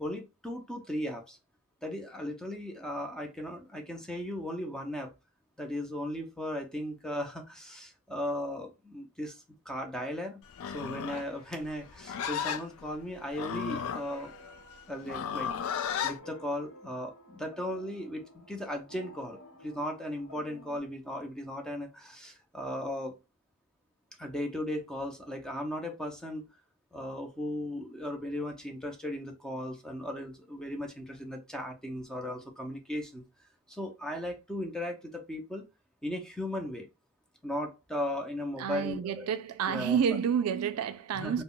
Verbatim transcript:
only two to three apps. That is uh, literally uh, I cannot I can say you only one app that is only for I think uh, uh, this car dialer. So when I when I when someone's call me, I only uh, uh, like, like lift the call. Uh, that only which it is urgent call. It is not an important call. If it not if it is not an uh, a day-to-day calls, like I'm not a person uh, who are very much interested in the calls and or else very much interested in the chattings or also communications. So I like to interact with the people in a human way, not uh, in a mobile. I get it. I Yeah. do get it at times.